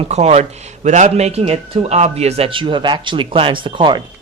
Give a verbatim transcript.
card without making it too obvious that you have actually cleansed the card.